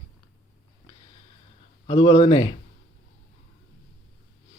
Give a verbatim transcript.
അതുപോലെ തന്നെ